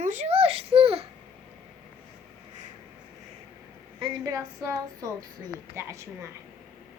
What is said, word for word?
Başlı. Hani biraz daha soğuk su ihtiyacım var.